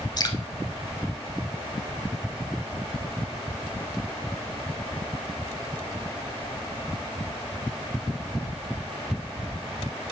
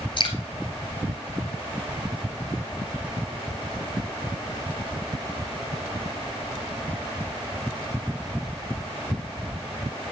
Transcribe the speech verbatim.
(no speech)